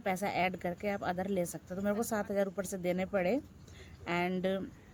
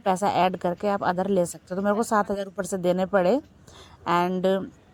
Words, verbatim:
पैसा ऐड करके आप अदर ले सकते हो। तो मेरे को सात हज़ार ऊपर से देने पड़े एंड